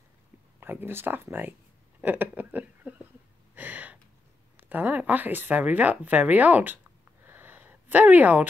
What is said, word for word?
Don't give a stuff, mate. Don't know. It's very, very odd. Very odd.